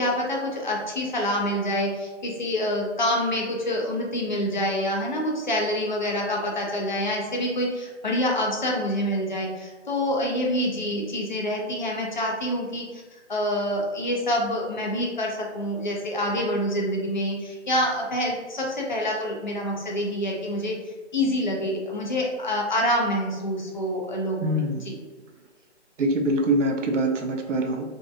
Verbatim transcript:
क्या पता कुछ अच्छी सलाह मिल जाए, किसी अ, काम में कुछ उन्नति मिल जाए या है ना कुछ सैलरी वगैरह का पता चल जाए या इससे भी कोई बढ़िया अवसर मुझे मिल जाए। तो ये भी जी चीज़ें रहती हैं, मैं चाहती हूँ कि अ, ये सब मैं भी कर सकूँ, जैसे आगे बढ़ूँ ज़िंदगी में या पह सबसे पहला तो मेरा मकसद यही है कि मुझे ईज़ी लगे, मुझे अ, आराम महसूस हो अ, लोगों में। हुँ। जी। देखिए, बिल्कुल मैं आपकी बात समझ पा रहा हूँ।